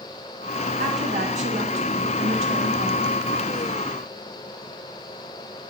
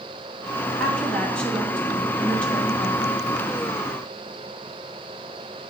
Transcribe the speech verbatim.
After that, select and return home.